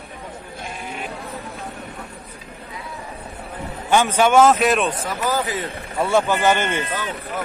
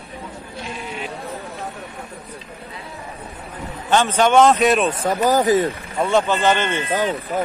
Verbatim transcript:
Hem sabahın xeyir olsun. Sabahın xeyir. Allah pazarı versin. Sağ ol, sağ ol.